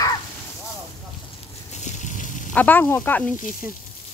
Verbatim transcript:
À ba hồ cọ mình chỉ xem